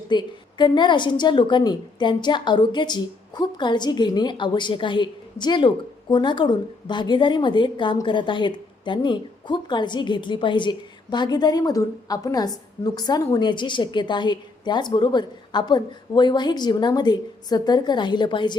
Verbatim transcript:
कन्या राशींच्या लोकांनी त्यांच्या आरोग्याची खूप काळजी घेणे आवश्यक आहे. जे लोक कोणाकडून भागीदारीमध्ये काम करत आहेत त्यांनी खूप काळजी घेतली पाहिजे. भागीदारीमधून आपणास नुकसान होण्याची शक्यता आहे. त्याचबरोबर आपण वैवाहिक जीवनामध्ये सतर्क राहिलं पाहिजे.